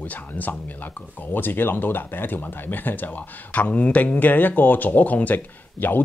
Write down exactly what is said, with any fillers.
會產生嘅啦。我自己諗到，但第一條問題係咩咧？就係話恒定嘅一個阻抗值有